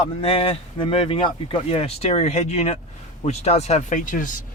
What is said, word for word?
And there, then moving up, you've got your stereo head unit, which does have features